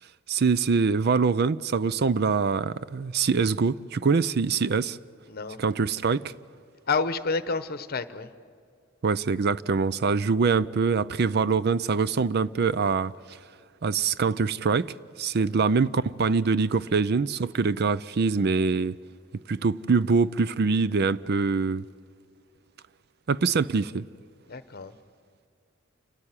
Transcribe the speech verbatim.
C'est c'est Valorant, ça ressemble à C S G O. Tu connais C- CS? C'est Non. Counter-Strike. Ah oui, je connais Counter-Strike, oui. Ouais, c'est exactement ça. Jouer un peu. Après Valorant, ça ressemble un peu à, à ce Counter-Strike. C'est de la même compagnie de League of Legends, sauf que le graphisme est, est plutôt plus beau, plus fluide et un peu, un peu simplifié. D'accord.